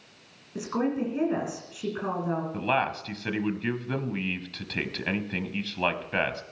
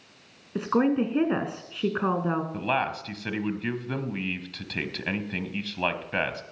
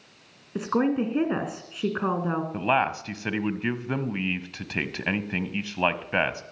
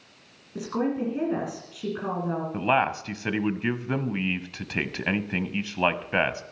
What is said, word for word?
"It's going to hit us," she called out. At last he said he would give them leave to take to anything each liked best.